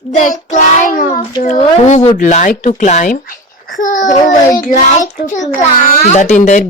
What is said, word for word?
The climb of those who would like to climb who would like to climb that in their